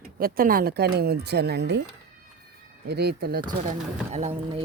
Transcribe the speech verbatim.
విత్తనాలు కానీ ఉంచానండి. ఈ రీతిలో చూడండి ఎలా ఉన్నాయి.